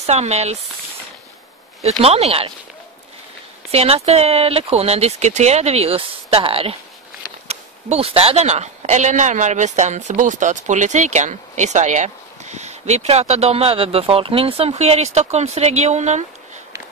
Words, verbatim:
Samhällsutmaningar. Senaste lektionen diskuterade vi just det här. Bostäderna, eller närmare bestämt bostadspolitiken i Sverige. Vi pratade om överbefolkning som sker i Stockholmsregionen.